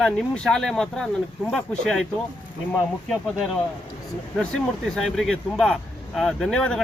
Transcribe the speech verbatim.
ನಿಮ್ಮ ಶಾಲೆ ಮಾತ್ರ ನನಗೆ ತುಂಬ ಖುಷಿ ಆಯಿತು. ನಿಮ್ಮ ಮುಖ್ಯೋಪಾಧ್ಯಾಯರು ನರಸಿಂಹಮೂರ್ತಿ ಸಾಹೇಬರಿಗೆ ತುಂಬ ಧನ್ಯವಾದಗಳು.